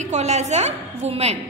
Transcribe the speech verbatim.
called as a woman.